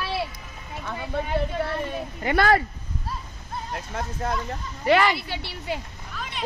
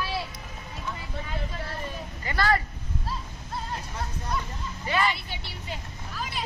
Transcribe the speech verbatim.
Ramon next match किससे आ गया? Team से।